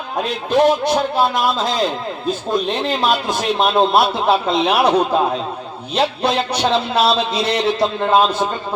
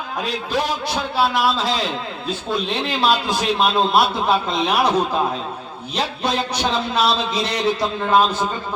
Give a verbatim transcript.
अरे दो अक्षर का नाम है जिसको लेने मात्र से मानव मात्र का कल्याण होता है। यज्ञ अक्षरम नाम गिरे तम नाम सुकृत